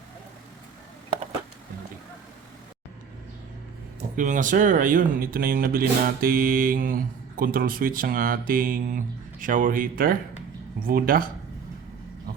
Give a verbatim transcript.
Okay mga sir, ayun, ito na yung nabili nating control switch ng ating shower heater, Voda.